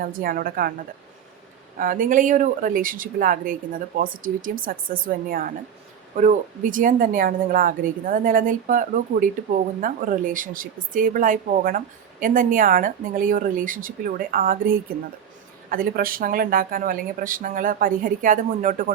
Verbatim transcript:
എനർജിയാണ് ഇവിടെ കാണുന്നത്. നിങ്ങൾ ഈ ഒരു റിലേഷൻഷിപ്പിൽ ആഗ്രഹിക്കുന്നത് പോസിറ്റിവിറ്റിയും സക്സസ്സും തന്നെയാണ്, ഒരു വിജയം തന്നെയാണ് നിങ്ങൾ ആഗ്രഹിക്കുന്നത്. അത് നിലനിൽപ്പോട് കൂടിയിട്ട് പോകുന്ന ഒരു റിലേഷൻഷിപ്പ്, സ്റ്റേബിളായി പോകണം എന്ന് തന്നെയാണ് നിങ്ങൾ ഈ ഒരു റിലേഷൻഷിപ്പിലൂടെ ആഗ്രഹിക്കുന്നത്. അതിൽ പ്രശ്നങ്ങൾ ഉണ്ടാക്കാനോ അല്ലെങ്കിൽ പ്രശ്നങ്ങൾ പരിഹരിക്കാതെ മുന്നോട്ട്